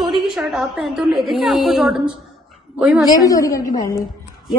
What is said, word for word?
चोरी की शर्ट आप पहनते हो, ले देते आपको जॉर्डन, कोई मसला नहीं, चोरी करके पहन ली।